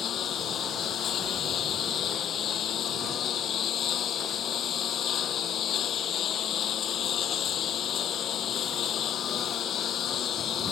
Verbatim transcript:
(no speech)